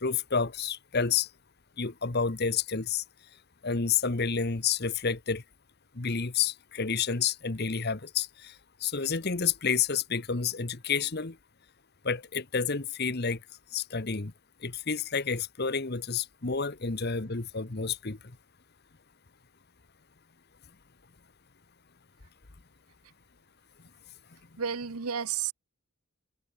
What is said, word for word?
rooftops tells you about their skills, and some buildings reflect their beliefs, traditions, and daily habits. So visiting these places becomes educational, but it doesn't feel like studying. It feels like exploring, which is more enjoyable for most people. Well, yes.